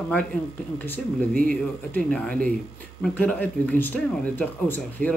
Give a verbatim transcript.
مع الانقسام الذي أتينا عليه من قراءة ويتجنشتاين على نطاق أوسع الخيار